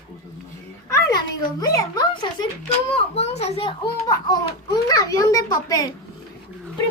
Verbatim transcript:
Hola amigos, vamos a hacer como vamos a hacer un, un avión de papel.